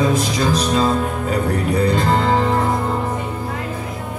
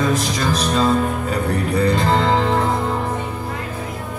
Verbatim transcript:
It's just not every day.